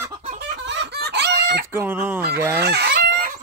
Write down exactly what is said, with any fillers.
What's going on, guys?